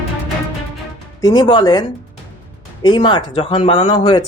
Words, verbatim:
তিনি বলেন, এই মাঠ যখন বানানো হয়েছে